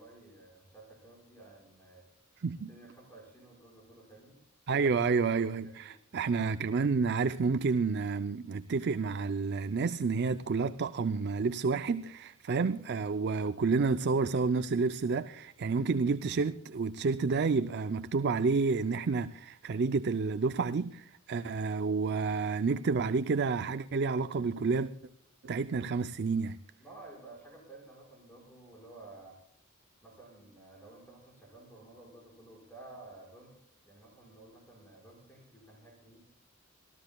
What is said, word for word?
ايوه ايوه ايوه ايوه. احنا كمان عارف ممكن آم، نتفق مع الناس ان هي كلها تطقم لبس واحد، فاهم؟ آه، و- وكلنا نتصور سوا بنفس اللبس ده. يعني ممكن نجيب تيشيرت، والتيشيرت ده يبقى مكتوب عليه ان احنا خريجة الدفعة دي. آه، ونكتب عليه كده حاجة ليها علاقة بالكلية بتاعتنا الخمس سنين يعني. ما يبقى الحاجة بتاعتنا مثلا لوجو اللي هو مثلا لو انت مثلا شغال برمجة وجو ده كله وبتاع، don't يعني مثلا نقول مثلا don't think you can hack me.